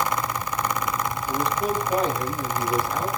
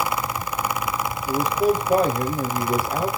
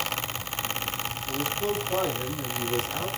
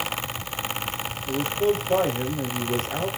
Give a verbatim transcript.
It was close by him, and he was out